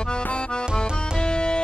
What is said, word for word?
(no speech)